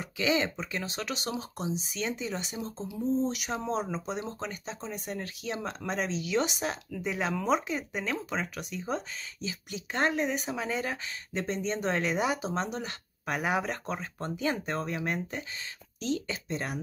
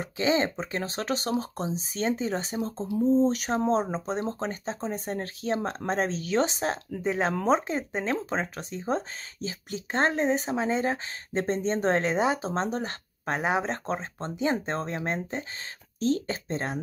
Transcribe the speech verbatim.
¿Por qué? Porque nosotros somos conscientes y lo hacemos con mucho amor. Nos podemos conectar con esa energía ma- maravillosa del amor que tenemos por nuestros hijos y explicarle de esa manera, dependiendo de la edad, tomando las palabras correspondientes, obviamente, y esperando